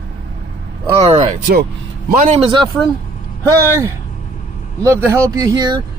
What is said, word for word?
All right, so my name is Ephraim. Hi, love to help you here.